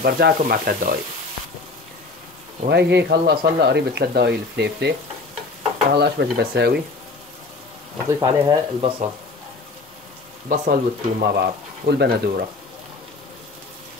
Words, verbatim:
برجع لكم مع ثلاث دقايق. وهي هيك هلا صار لها قريب ثلاث دقايق الفليفله. هلا ايش بدي بساوي؟ بضيف عليها البصل، بصل والثوم مع بعض والبندوره.